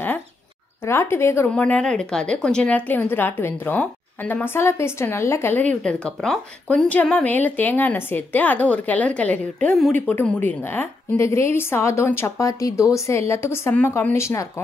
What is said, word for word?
Rot வேக ரொம்ப நேரம் எடுக்காது, கொஞ்ச நேரத்துலேயே வந்து ராட்டு வெந்துடும். அந்த மசாலா பேஸ்ட்டை நல்லா கிளறி விட்டதுக்கப்புறம் கொஞ்சமாக மேலே தேங்காய் எண்ணெய் சேர்த்து அதை ஒரு கிளறு கிளறி விட்டு மூடி போட்டு மூடிடுங்க. இந்த கிரேவி சாதம், சப்பாத்தி, தோசை எல்லாத்துக்கும் செம்ம காம்பினேஷனாக இருக்கும்.